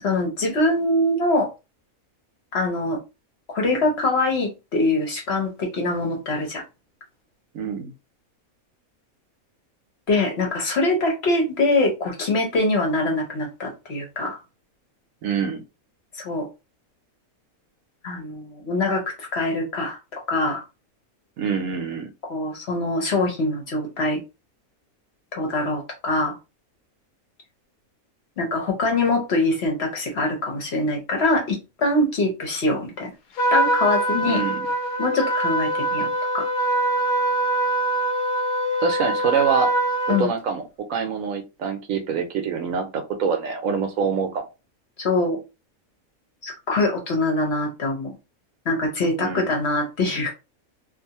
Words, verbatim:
その自分の、あの、これが可愛いっていう主観的なものってあるじゃん。うん。で、なんかそれだけでこう決め手にはならなくなったっていうか、うん。そう、あの、もう長く使えるかとか、うんうんうん。こう、その商品の状態どうだろうとか、なんか他にもっといい選択肢があるかもしれないから、一旦キープしようみたいな。一旦買わずに、もうちょっと考えてみようとか。確かにそれは大人かも。うん、お買い物を一旦キープできるようになったことはね、俺もそう思うかも。そう。すっごい大人だなって思う。なんか贅沢だなっていう。